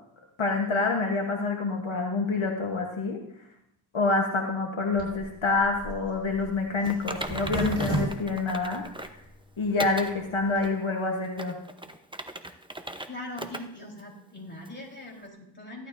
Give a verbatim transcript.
para entrar me haría pasar como por algún piloto o así, o hasta como por los de staff o de los mecánicos, que obviamente no les piden nada, y ya de que estando ahí vuelvo a ser yo. Claro, y, o sea, y nadie resultó dañado.